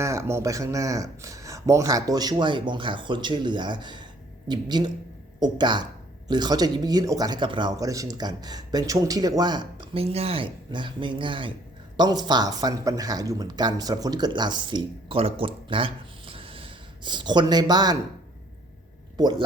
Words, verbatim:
มองไปข้างหน้ามองหาตัวช่วยมองหาคนช่วยเหลือหยิบยื่นโอกาสหรือเขาจะหยิบยื่นโอกาสให้กับเราก็ได้เช่นกันเป็นช่วงที่เรียกว่าไม่ง่ายนะไม่ง่ายต้องฝ่าฟันปัญหาอยู่เหมือนกันสำหรับคนที่เกิดราศีกรกฎนะคนในบ้านปวด